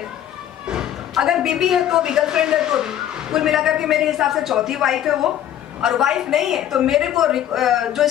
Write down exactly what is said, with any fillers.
अगर बीबी है तो भी, गर्लफ्रेंड है तो भी, कुल मिलाकर के मेरे हिसाब से चौथी वाइफ है वो। और वाइफ नहीं है तो मेरे को जो